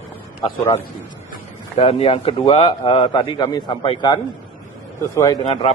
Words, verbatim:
asuransi. Dan yang kedua, uh, tadi kami sampaikan sesuai dengan